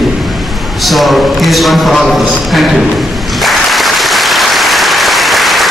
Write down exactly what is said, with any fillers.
So here's one for all of us. Thank you.